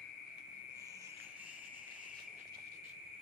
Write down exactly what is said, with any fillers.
(no speech)